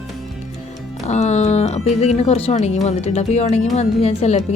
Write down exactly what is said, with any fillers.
അപ്പോൾ ഇതിങ്ങനെ കുറച്ച് ഉണങ്ങി വന്നിട്ടുണ്ട്. അപ്പോൾ ഈ ഉണങ്ങി വന്നിട്ട് ഞാൻ ചിലപ്പോൾ